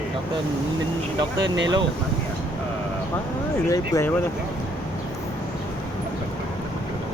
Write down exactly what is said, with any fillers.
ด็อกเตอร์ด็อกเตอร์เนโร่เออเรื่อยเปื่อยวะเนี่ย